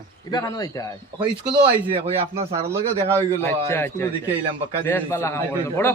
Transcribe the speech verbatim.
ইবা কানো যাইতাস কই স্কুলও আইছে কই আপনার স্যারের লগেও দেখা হই গেল স্কুলে দেখে আইলাম বাক্কা দিন বড়